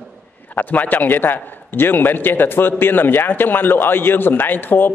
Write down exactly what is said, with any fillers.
à mà chẳng vậy ta dương mình chết thật phơi tiên làm giang chắc man lộ ơi dương sầm đai thô